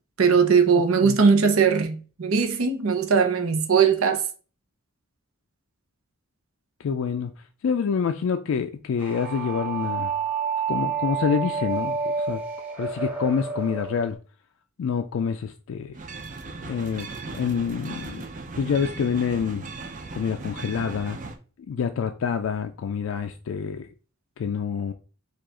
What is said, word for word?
pero te digo, me gusta mucho hacer bici, me gusta darme mis vueltas. Qué bueno. Sí, pues me imagino que, que has de llevar una, como, como se le dice, ¿no? O sea, ahora sí que comes comida real, no comes este, eh, en, pues ya ves que venden comida congelada, ya tratada, comida este, que no,